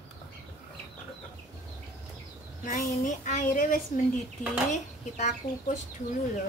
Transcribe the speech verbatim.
Nah ini airnya wis mendidih, kita kukus dulu loh.